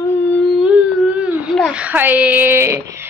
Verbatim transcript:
हाय